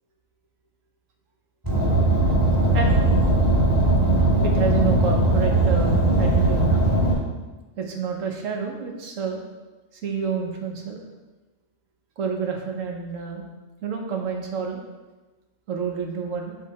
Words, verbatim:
and it has, you know, corporate uh, attitude now. It's not a shadow, it's a C E O, influencer, choreographer, and uh, you know, combines all rolled into one.